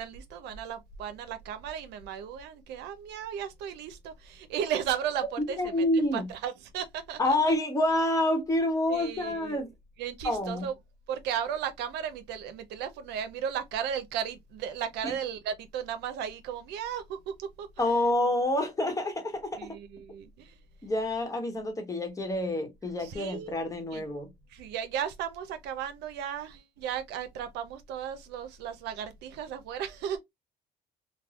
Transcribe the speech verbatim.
listo, van a la van a la cámara y me maullan que, ah, miau, ya estoy listo. Y les abro la puerta y se meten para atrás. ¡Ay, wow! ¡Qué hermosas! Sí, bien chistoso. Oh. Porque abro la cámara en mi, tel mi teléfono y ya miro la cara del cari de, la cara del gatito nada más ahí como miau. Oh. Sí. Ya avisándote que ya quiere, que ya sí, quiere entrar de nuevo. Sí, ya, ya estamos acabando, ya, ya atrapamos todas los, las lagartijas afuera.